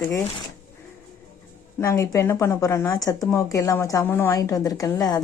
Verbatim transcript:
நா இப்போ என்ன பண்ண போறேன்னா சத்து மாவுக்கு எல்லா சாமானும் வாங்கிட்டு வந்திருக்கேன்ல